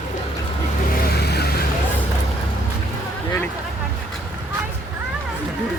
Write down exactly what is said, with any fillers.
ಹೇಳಿ